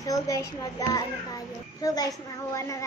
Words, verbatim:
So guys, mag-ano tayo. So guys, nakuha na